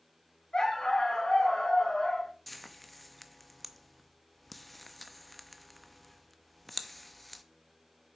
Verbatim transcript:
(no speech)